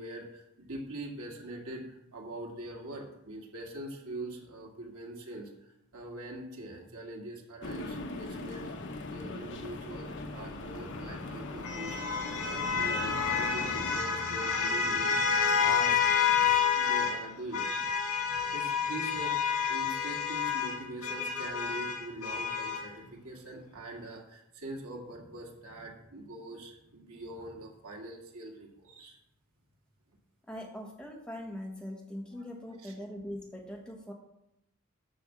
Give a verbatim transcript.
were deeply passionate about their work. Means passion fuels uh, preventions. Uh, when cha- challenges arise, passionate uh, individuals are more likely to push uh, through difficulties because they believe in what they are doing. This, this uh, instinctive motivations can lead to long-term satisfaction and a sense of purpose that goes beyond the financial rewards. I often find myself thinking about whether it is better to follow